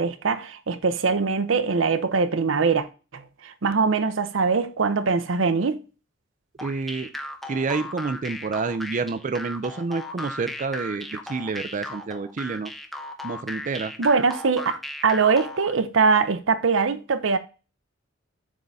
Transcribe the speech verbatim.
especialmente en la época de primavera. Más o menos ya sabes cuándo pensás venir. Eh, quería ir como en temporada de invierno, pero Mendoza no es como cerca de, de Chile, ¿verdad? De Santiago de Chile, ¿no? Como frontera. Bueno, sí, a- al oeste está, está pegadito, pegadito